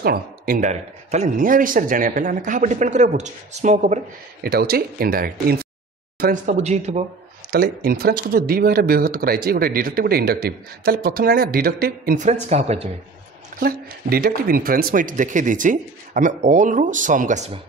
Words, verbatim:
कौन इनडायरेक्ट ताले निया विषय जानिया पहले आमे कहा पर डिपेंड करिया पड़छ स्मोक ऊपर एटा होची इनडायरेक्ट इन्फरेंस तो बुझी थबो ताले इन्फरेंस को जो दी भाग रे विभक्त कराई छी गोटे डिडक्टिव गोटे इंडक्टिव ताले प्रथम जानिया डिडक्टिव इन्फरेंस कहा कहै हला डिडक्टिव इन्फरेंस मैं देखै दै छी आमे ऑल रो सम कासबा